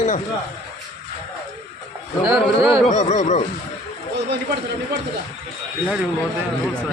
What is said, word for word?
Bro, bro, bro, bro.